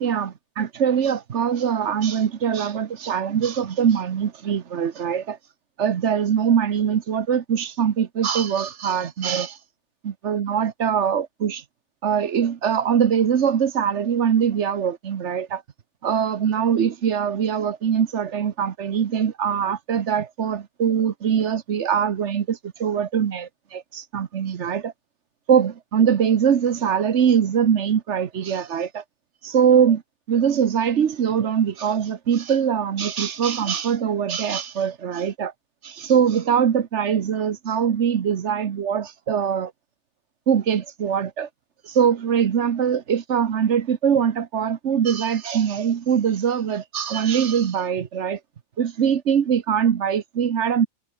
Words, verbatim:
Yeah, actually, of course, uh, I'm going to tell about the challenges of the money-free world, right? If there is no money, means what will push some people to work hard? No, it will not uh, push. Uh, if uh, on the basis of the salary only we are working, right? Uh, now, if we are we are working in certain company, then uh, after that for two three years we are going to switch over to ne- next company, right? For on the basis the salary is the main criteria, right? So will the society slow down because the people uh, may prefer comfort over the effort, right? So without the prices, how we decide what uh, who gets what? So for example, if a hundred people want a car, who decides no, who deserve it, only will buy it, right? If we think we can't buy, if we had a